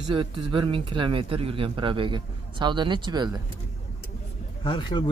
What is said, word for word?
yuz o'ttiz bir ming kilometr yurgan probegi. Savdo nechi bo'ldi? Har xil